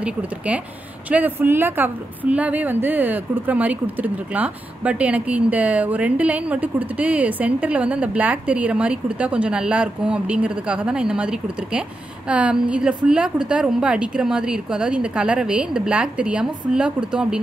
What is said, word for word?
மாதிரி கொடுத்துருக்கேன். ஆக்சுவலாக இதை ஃபுல்லாக கவ் ஃபுல்லாகவே வந்து கொடுக்குற மாதிரி கொடுத்துருந்துருக்கலாம். பட் எனக்கு இந்த ஒரு ரெண்டு லைன் மட்டும் கொடுத்துட்டு சென்டரில் வந்து அந்த பிளாக் தெரிகிற மாதிரி கொடுத்தா கொஞ்சம் நல்லாயிருக்கும் அப்படிங்கிறதுக்காக தான் நான் இந்த மாதிரி கொடுத்துருக்கேன். இதில் ஃபுல்லாக கொடுத்தா ரொம்ப அடிக்கிற மாதிரி இருக்கும். அதாவது இந்த கலரவே இந்த பிளாக் தெரியாமல் ஃபுல்லாக கொடுத்தோம் அப்படின்னா